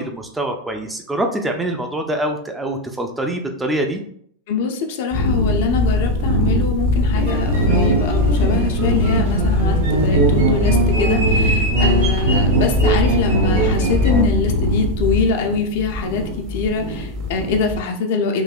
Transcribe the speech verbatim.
لمستوى كويس، جرّبتِ تعملي الموضوع ده أو ت أو تفلتريه بالطريقة دي؟ بُص بصراحة هو اللي أنا جرّبت أعمله ممكن حاجة قريبة أو شبهها شوية، اللي هي مثلًا عملت زي to do list كده، آآ بس عارف لمّا حسيت إن الlist دي طويلة أوي فيها حاجات كتيرة، آآ إيه ده، فحسيت اللي هو إيه